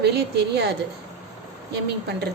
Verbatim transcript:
வெளியே தெரியாது எம்மிங் பண்ணுறது.